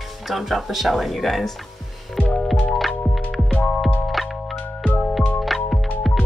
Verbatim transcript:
Don't drop the shell in, you guys.